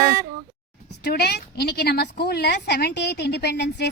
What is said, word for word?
student, இன்னைக்கு நம்ம ஸ்கூல்ல செவன்டி எய்த் இண்டிபெண்டன்ஸ் டே